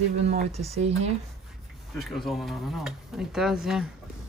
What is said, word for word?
Even mooi to see here. Just goes on and on and on. It does, yeah.